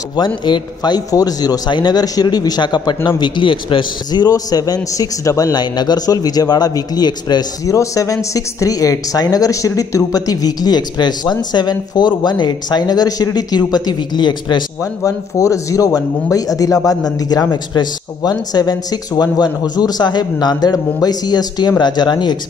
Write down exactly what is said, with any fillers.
One eight five four zero Sainagar Shirdi Visakhapatnam weekly express, zero seven six double nine Nagarsol Vijayawada weekly express, zero seven six three eight Sainagar Shirdi Tirupati weekly express, one seven four one eight Sainagar Shirdi Tirupati weekly express, one one four zero one Mumbai Adilabad Nandigram express, one seven six one one Hazur Sahib Nanded Mumbai C S T M Rajarani express.